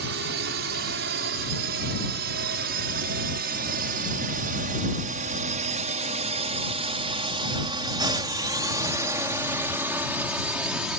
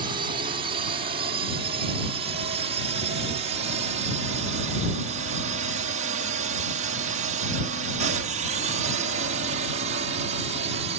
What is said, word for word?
(no speech)